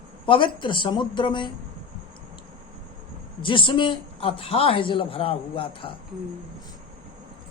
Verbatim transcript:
पवित्र समुद्र में जिसमें अथाह जल भरा हुआ था,